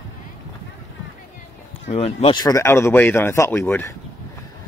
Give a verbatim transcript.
We went much further out of the way than I thought we would.